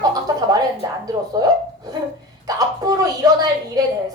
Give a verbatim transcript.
어, 아까 다 말했는데 안 들었어요? 그러니까 앞으로 일어날 일에 대해서